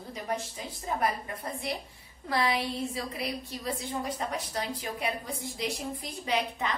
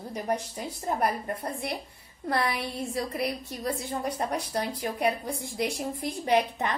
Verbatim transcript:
Deu bastante trabalho para fazer, mas eu creio que vocês vão gostar bastante. Eu quero que vocês deixem um feedback, tá?